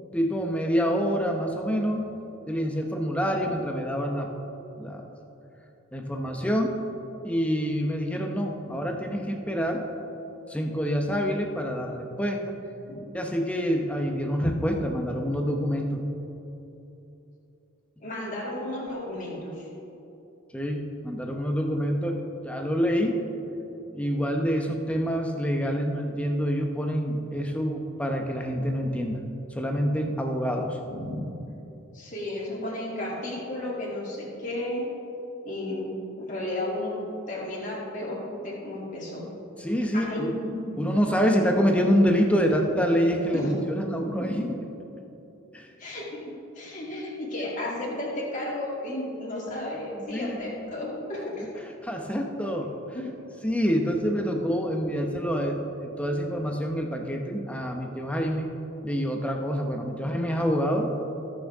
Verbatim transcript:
tipo media hora más o menos, diligencié el formulario mientras me daban la, la, la información y me dijeron, no, ahora tienes que esperar cinco días hábiles para dar respuesta. Y así que ahí dieron respuesta, mandaron unos documentos. Mandaron unos documentos. Sí, mandaron unos documentos, ya los leí. Igual de esos temas legales no entiendo, ellos ponen eso para que la gente no entienda, solamente abogados. Sí, eso ponen que artículo, que no sé qué, y en realidad uno termina peor de cómo empezó. Sí, sí, uno no sabe si está cometiendo un delito de tantas leyes que le mencionan a uno ahí. Y que acepta este cargo y no sabe si sí. acepto. Acepto. Sí, entonces me tocó enviárselo a él, toda esa información, el paquete, a mi tío Jaime. Y otra cosa, bueno, mi tío Jaime es abogado